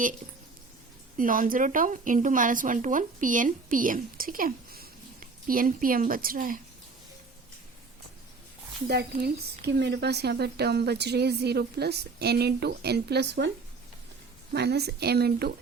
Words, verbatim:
Non zero term into minus one two one P N P M, ठीक है, P N P M बच रहा है। That means कि मेरे पास यहाँ पे टर्म बच रही है zero plus N into N plus one minus M into